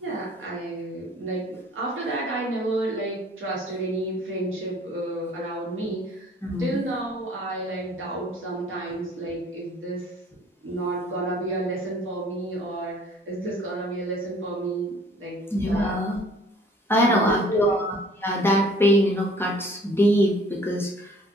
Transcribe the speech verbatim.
Yeah, I like after that I never like trusted any friendship uh, around me. Till Mhm. now I like doubt sometimes like if this not gonna be a lesson for me or is this gonna be a lesson for me like that. Yeah, I know. After, yeah, that pain, you know, cuts deep because